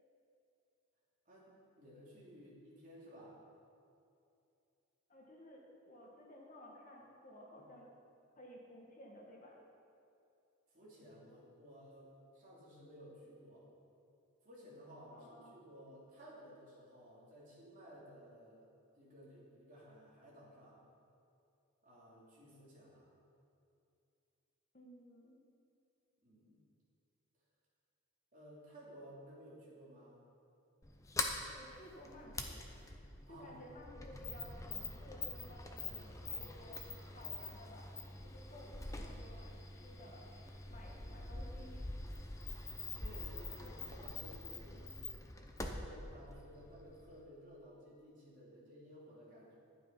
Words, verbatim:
他连着剧一天是吧？呃，就是我之前上网看过，好像可以浮潜的，对吧？浮潜我我上次是没有去过。浮潜的话，我是去哦过泰国的时候，在清迈的一个领一个海海岛上啊、去浮潜了。嗯，嗯，呃，泰国那边有去过吗？我去过曼谷，就感觉曼谷比较城市的地方没太多好玩的吧，就是或者是说吃的、买买东西。对，就是我刚刚说的那个特别热闹、接地气的人间烟火的感觉。